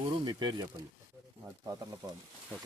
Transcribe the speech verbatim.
ఊరు మీ పేరు చెప్పండి. మాది పాతర్లపాలెం. ఓకే.